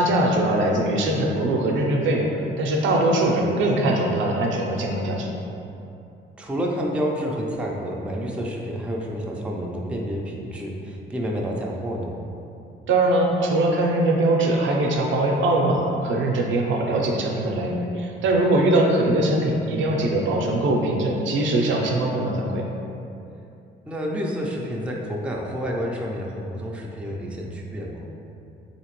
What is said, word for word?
价主要来自于生产投入和认证费用，但是大多数人更看重它的安全和健康价值。除了看标志和价格，买绿色食品还有什么小窍门能辨别品质，避免买到假货呢？当然了，除了看认证标志，还可以查防伪二维码和认证编号，了解产品的来源。但如果遇到了可疑的产品，一定要记得保存购物凭证，及时向相关部门反馈。那绿色食品在口感或外观上面和普通食品有明显区别吗？